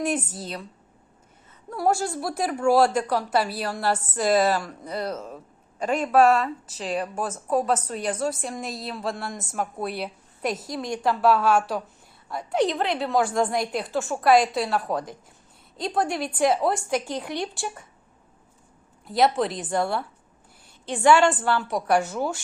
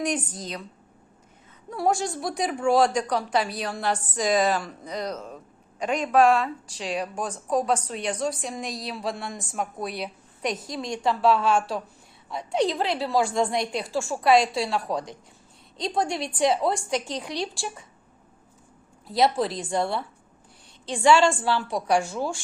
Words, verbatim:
не з'їм. Ну, може, з бутербродиком, там є у нас е, е, риба, чи, бо ковбасу я зовсім не їм, вона не смакує, та й хімії там багато. Та і в рибі можна знайти, хто шукає, той знаходить. І подивіться, ось такий хлібчик я порізала. І зараз вам покажу,